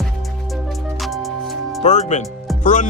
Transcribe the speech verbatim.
Bergman for a